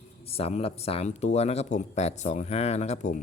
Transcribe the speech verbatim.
สำหรับสามตัวนะครับผมแปดสองห้านะครับผม